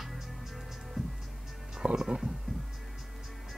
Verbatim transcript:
Hold on.